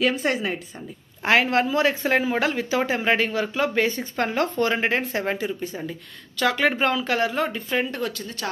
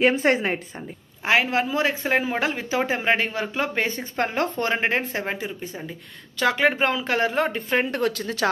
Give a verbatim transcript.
M size nighties అండి. And one more excellent model without embroidering work లో basics పన్ లో four hundred and seventy rupees అండి. Chocolate brown colour లో different గా వచ్చింది.